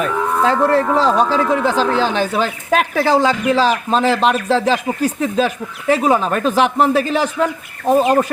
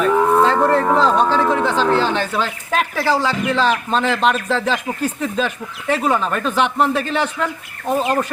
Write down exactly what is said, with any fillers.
তারপরে এগুলো হকারি করে বেচার ইয়া নাই যে ভাই এক টাকাও লাগবে না, মানে বাড়ির দেশ কিস্তির দেশ এগুলো না ভাই, একটু জাতমান দেখিলে আসবেন অবশ্যই।